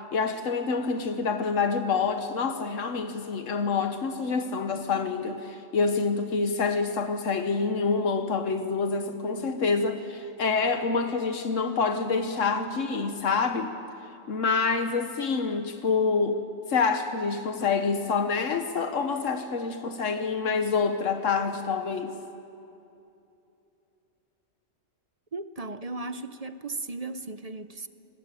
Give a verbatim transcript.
E acho que também tem um cantinho que dá pra andar de bote. Nossa, realmente, assim, é uma ótima sugestão da sua amiga. E eu sinto que se a gente só consegue ir em uma ou talvez duas, essa com certeza é uma que a gente não pode deixar de ir, sabe? Mas, assim, tipo, você acha que a gente consegue ir só nessa? Ou você acha que a gente consegue ir em mais outra tarde, talvez? Então, eu acho que é possível sim que a gente